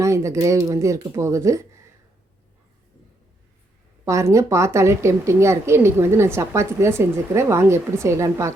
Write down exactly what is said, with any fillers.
இந்த கிரேவி வந்து இருக்க போகுது. பாருங்கள், பார்த்தாலே டெம்டிங்காக இருக்குது. இன்றைக்கி வந்து நான் சப்பாத்திக்கு தான் செஞ்சுக்கிறேன். வாங்க எப்படி செய்யலான்னு பார்க்க.